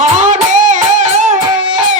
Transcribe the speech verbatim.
Oh,